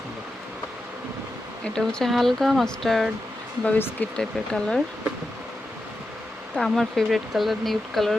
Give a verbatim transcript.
এটা হচ্ছে হালকা মাস্টার্ড বা বিস্কিট টাইপের কালার, তো আমার ফেভারিট কালার নিউড কালার।